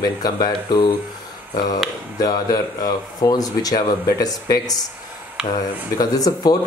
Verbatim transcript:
when compared to uh, the other uh, phones which have a better specs, uh, because this is a four